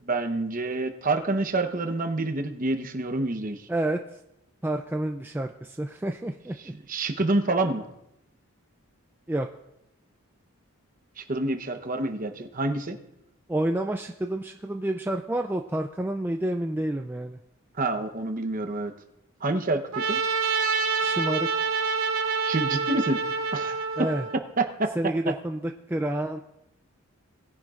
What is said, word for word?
Bence Tarkan'ın şarkılarından biridir diye düşünüyorum yüzde yüz. Evet. Tarkan'ın bir şarkısı. Şıkıdım falan mı? Yok. Şıkıdım diye bir şarkı var mıydı gerçi? Hangisi? Oynama şıkıdım şıkıdım diye bir şarkı vardı. O Tarkan'ın mıydı emin değilim yani. Ha onu bilmiyorum evet. Hangi şarkı peki? Şımarık. Şimdi ciddi misin? Evet. Seni gidip fındık kıran.